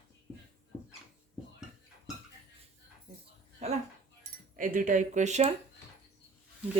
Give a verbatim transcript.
ହେଲା। ଏ ଦୁଇଟା ଇକ୍ୱେସନ୍